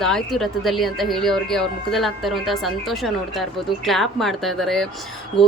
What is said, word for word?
ಆಯಿತು ರಥದಲ್ಲಿ ಅಂತ ಹೇಳಿ ಅವ್ರಿಗೆ ಅವ್ರ ಮುಖದಲ್ಲಿ ಆಗ್ತಾ ಇರುವಂಥ ಸಂತೋಷ ನೋಡ್ತಾ ಇರ್ಬೋದು. ಕ್ಲಾಪ್ ಮಾಡ್ತಾ ಇದ್ದಾರೆ.